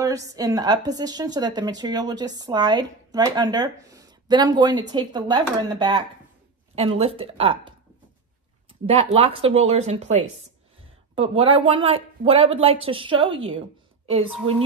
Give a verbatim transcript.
in the up position so that the material will just slide right under. Then I'm going to take the lever in the back and lift it up. That locks the rollers in place. But what I want like what I would like to show you is when you